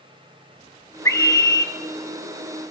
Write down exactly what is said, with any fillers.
(no speech)